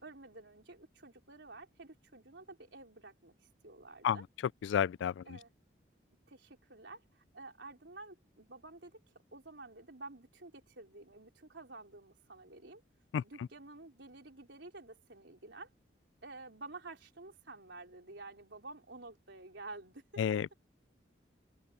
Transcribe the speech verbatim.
ölmeden önce üç çocukları var. Her üç çocuğuna da bir ev bırakmak A, istiyorlardı. çok güzel bir davranış. Eee Teşekkürler. Eee, ardından babam dedi ki, "O zaman" dedi, "ben bütün getirdiğimi, bütün kazandığımı sana vereyim. Hı hı. Dükkânın geliri gideriyle de sen ilgilen. Eee, bana harçlığımı sen ver." dedi. Yani babam o noktaya geldi. Eee